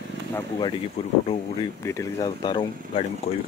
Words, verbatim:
मैं आपको गाड़ी की पूरी फोटो पूरी डिटेल के साथ बता रहा हूँ। गाड़ी में कोई भी